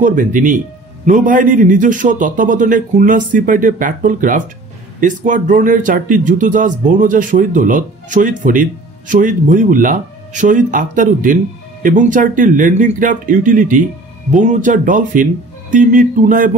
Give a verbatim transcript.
করবেন তিনি। নৌবাহিনীর নিজস্ব তত্ত্বাবধানে খুলনা সিপাইটে পেট্রোল ক্রাফট স্কোয়াড্রনের চারটি যুদ্ধজাহাজ বৌনজা শহীদ দৌলত, শহীদ ফরিদ, শহীদ মহিবুল্লাহ, শহীদ আক্তার উদ্দিন এবং চারটি ল্যান্ডিং ক্রাফট ইউটিলিটি বৌনজা ডলফিন, তিমি, টুনা এবং